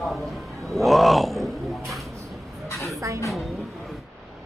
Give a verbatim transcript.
ว้าวไส้หมู